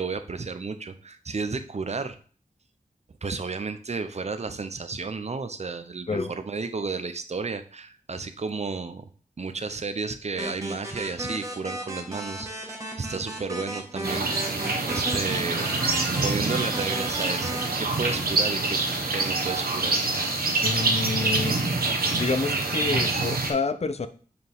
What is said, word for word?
lo voy a apreciar mucho. Si es de curar, pues obviamente fuera la sensación, ¿no? O sea, el Claro. mejor médico de la historia. Así como muchas series que hay magia y así, y curan con las manos. Está súper bueno también. Este, poniendo las reglas a eso. ¿Qué puedes curar y qué, qué no puedes curar? Mm, digamos que por cada persona